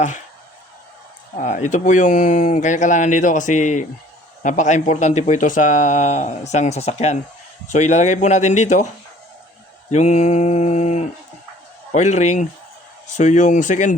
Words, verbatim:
uh, ito po yung kailangan dito kasi napaka-importante po ito sa isang sasakyan. So ilalagay po natin dito yung oil ring. So yung second